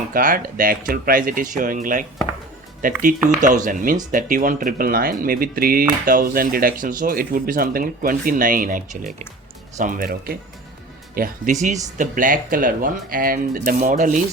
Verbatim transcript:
card. The actual price it is showing like thirty-two thousand, means thirty-one nine nine nine, maybe three thousand deduction, so it would be something like twenty-nine actually, okay, somewhere, okay. Yeah, this is the black color one, and the model is